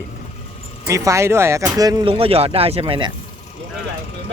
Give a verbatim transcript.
มีไฟด้วยกลางคืนลุงก็หยอดได้ใช่ไหมเนี่ย